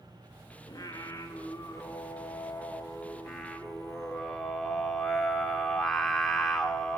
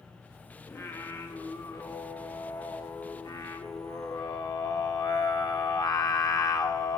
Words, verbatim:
(no speech)